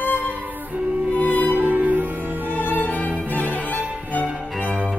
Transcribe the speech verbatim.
(no speech)